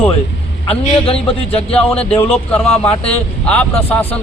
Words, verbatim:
અન્ય ઘણી બધી જગ્યાઓને ડેવલપ કરવા માટે આ પ્રશાસન